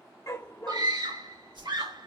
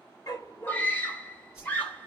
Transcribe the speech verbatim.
(no speech)